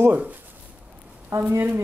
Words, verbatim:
Look. I'm here.